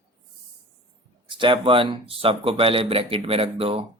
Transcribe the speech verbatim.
step one, सबको पहले bracket में रख दो,